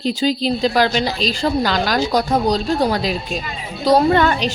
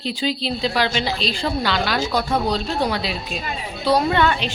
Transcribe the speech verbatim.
কিছুই কিনতে পারবে না, এইসব নানান কথা বলবে তোমাদেরকে। তোমরা